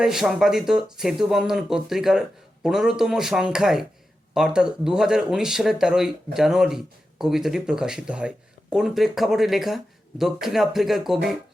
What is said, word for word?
সম্পাদিত সেতুবন্ধন পত্রিকার পনেরোতম সংখ্যায় অর্থাৎ দু হাজার উনিশ সালের তেরোই জানুয়ারি কবিতাটি প্রকাশিত হয়। কোন প্রেক্ষাপটে লেখা? দক্ষিণ আফ্রিকার কবি